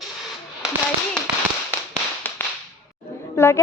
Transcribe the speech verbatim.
भाई लगे